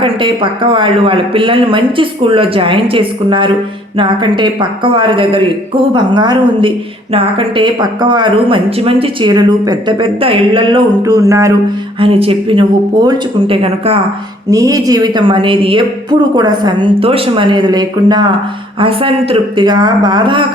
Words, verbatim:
అంటే పక్క వాళ్ళు వాళ్ళ పిల్లల్ని మంచి స్కూల్లో జాయిన్ చేసుకున్నారు. నాకంటే పక్కవారి దగ్గర ఎక్కువ బంగారం ఉంది. నాకంటే పక్కవారు మంచి మంచి చీరలు పెద్ద పెద్ద ఇళ్లల్లో ఉంటూ ఉన్నారు అని చెప్పి నువ్వు పోల్చుకుంటే కనుక నీ జీవితం అనేది ఎప్పుడు కూడా సంతోషం అనేది లేకుండా అసంతృప్తిగా బాధ